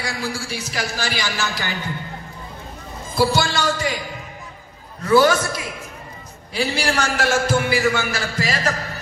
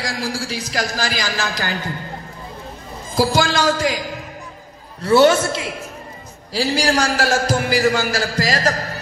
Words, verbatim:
ముందుకు తీసుకెళ్తున్నారు ఈ అన్నా క్యాంటీన్. కుప్పంలో అయితే రోజుకి ఎనిమిది వందల తొమ్మిది వందల పేద